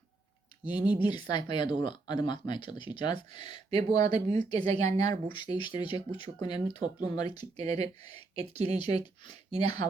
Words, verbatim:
Yeni bir sayfaya doğru adım atmaya çalışacağız. Ve bu arada büyük gezegenler burç değiştirecek. Bu çok önemli, toplumları, kitleleri etkileyecek. Yine hava